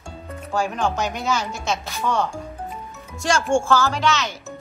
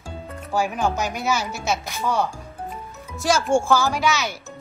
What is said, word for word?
ปล่อยมันออกไปไม่ได้มันจะกัดกับพ่อเชือกผูกคอไม่ได้